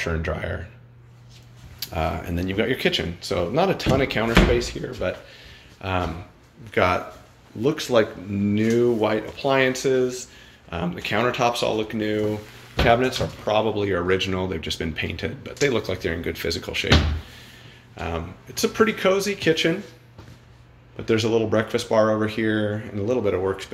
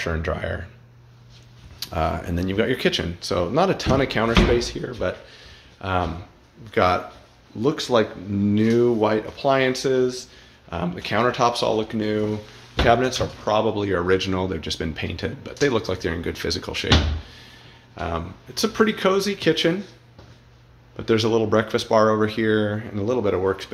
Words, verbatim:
and dryer. Uh, and then you've got your kitchen. So not a ton of counter space here, but um, got, looks like new white appliances. Um, the countertops all look new. Cabinets are probably original. They've just been painted, but they look like they're in good physical shape. Um, it's a pretty cozy kitchen, but there's a little breakfast bar over here and a little bit of workspace.